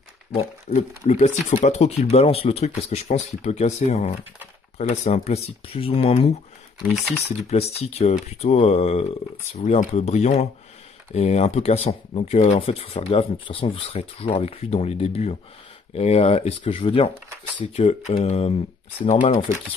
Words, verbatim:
Bon, le, le plastique, faut pas trop qu'il balance le truc parce que je pense qu'il peut casser. Un... Après là, c'est un plastique plus ou moins mou. Mais ici, c'est du plastique euh, plutôt, euh, si vous voulez, un peu brillant hein, et un peu cassant. Donc euh, en fait, il faut faire gaffe. Mais de toute façon, vous serez toujours avec lui dans les débuts. Hein. Et, euh, et ce que je veux dire, c'est que euh, c'est normal en fait qu'il soit